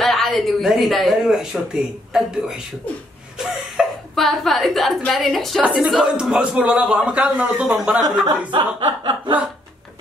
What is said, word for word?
أنا عادي ويدي لا أنا وحشوتي أدب وحشوتي فار فار أنت أردت ماني نحشوتي أنتم حسبوا الولاء ما كان لنا ضدهم بنات الرئيس لا